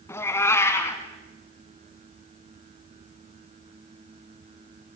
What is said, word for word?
(no speech)